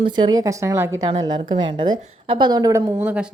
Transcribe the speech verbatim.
ചെറിയ കഷ്ണങ്ങളാക്കിയിട്ടാണ് എല്ലാവർക്കും വേണ്ടത്. അപ്പോൾ അതുകൊണ്ട് ഇവിടെ മൂന്ന് കഷ്ണം